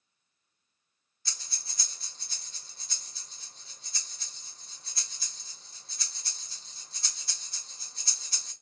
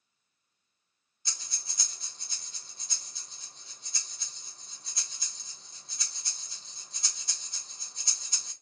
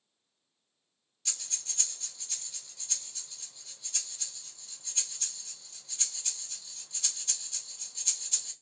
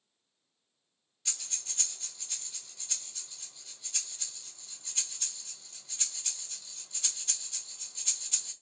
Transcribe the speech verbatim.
(no speech)